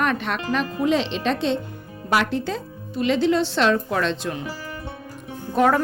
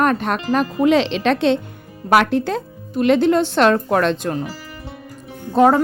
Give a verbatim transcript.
ঢাকনা খুলে এটাকে বাটিতে তুলে দিল সার্ভ করার জন্য। গরম